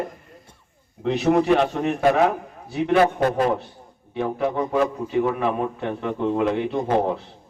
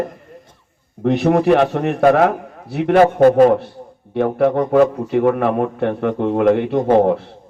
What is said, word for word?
বৈশ্যমতী আঁচনিৰ দ্বাৰা যিবিলাক সহজ দেউতাকৰ পৰা পুতেকৰ নামত ট্ৰেন্সফাৰ কৰিব লাগে এইটো সহজ